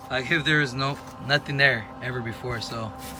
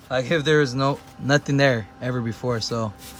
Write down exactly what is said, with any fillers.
Like if there was no nothing there ever before. So